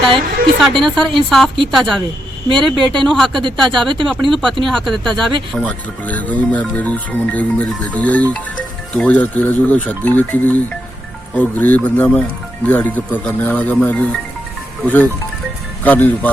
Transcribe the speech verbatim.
ਕੀਤਾ ਹੈ ਕਿ ਸਾਡੇ ਨਾਲ ਸਰ ਇਨਸਾਫ ਕੀਤਾ ਜਾਵੇ, ਮੇਰੇ ਬੇਟੇ ਨੂੰ ਹੱਕ ਦਿੱਤਾ ਜਾਵੇ ਤੇ ਆਪਣੀ ਨੂੰ ਪਤਨੀ ਨੂੰ ਹੱਕ ਦਿੱਤਾ ਜਾਵੇ। ਹਿਮਾਚਲ ਪ੍ਰਦੇਸ਼ ਤੋਂ ਮੈਂ ਮੇਰੀ ਸੁਮਨ ਦੇਵੀ ਮੇਰੀ ਬੇਟੀ ਹੈ ਜੀ, ਦੋ ਹਜ਼ਾਰ ਤੇਰਾਂ 'ਚ ਉਹਦੀ ਸ਼ਾਦੀ ਕੀਤੀ ਸੀ और गरीब बंदा मैं दिहाड़ी तप्पा करने वाला था, मैं कुछ कर नहीं पा